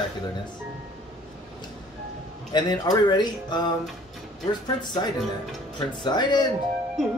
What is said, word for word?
spectacularness. And then, are we ready? Um, where's Prince Sidon at? Prince Sidon!